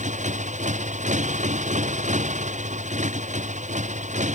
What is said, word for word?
(no speech)